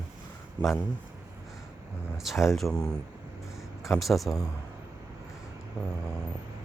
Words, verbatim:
잘 좀 감싸서 어,